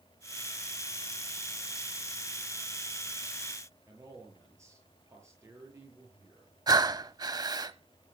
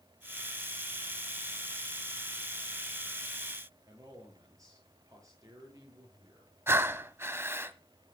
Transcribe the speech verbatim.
At all events, posterity will hear.